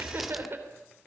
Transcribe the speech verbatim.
(no speech)